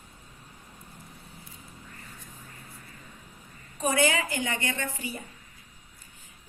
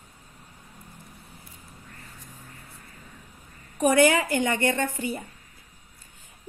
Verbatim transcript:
Corea en la Guerra Fría.